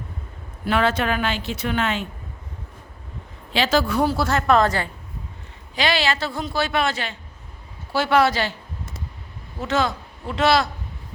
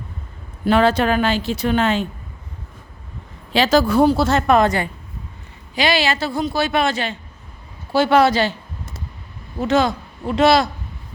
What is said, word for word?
নড়াচড়া নাই, কিছু নাই। এত ঘুম কোথায় পাওয়া যায়? এই এত ঘুম কই পাওয়া যায়? কই পাওয়া যায়? উঠো উঠো।